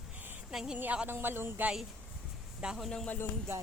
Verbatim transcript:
Nanghingi ako ng malunggay. Dahon ng malunggay.